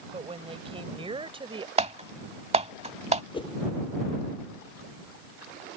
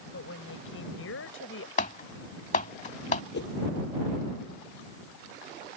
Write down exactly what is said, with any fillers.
But when they came nearer to the